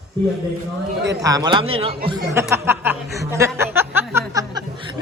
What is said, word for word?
เด็กน้อยถามหมอลำเนี่ยเนาะ